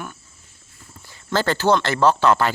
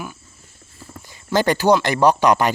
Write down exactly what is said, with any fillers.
ไม่ไปท่วมไอ้บล็อกต่อไป